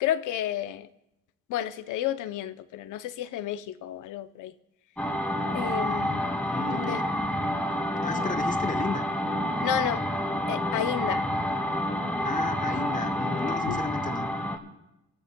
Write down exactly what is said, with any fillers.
Creo que, bueno, si te digo te miento, pero no sé si es de México o algo por ahí. Em, de- Ah, espera, dijiste Belinda. no, no, eh, Ainda. Ah, Ainda. No, sinceramente no.